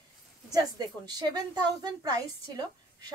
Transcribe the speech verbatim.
just দেখুন seven thousand price ছিল,